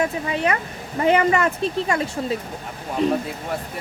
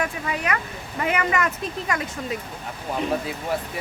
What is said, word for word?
আচ্ছা ভাইয়া ভাইয়া আমরা আজকে কি কালেকশন দেখব? আপু আমরা দেখব আজকে